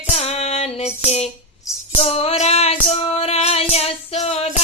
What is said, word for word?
કાન છે ગોરા ગોરા યશોદા